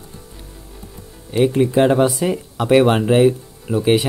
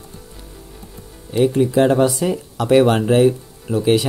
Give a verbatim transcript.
ඒ click කරාට පස්සේ අපේ OneDrive location